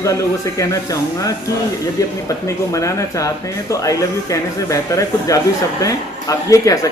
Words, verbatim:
लोगों से कहना चाहूँगा कि यदि अपनी पत्नी को मनाना चाहते हैं तो आई लव यू कहने से बेहतर है कुछ जादुई शब्द हैं आप ये कह सकते हैं।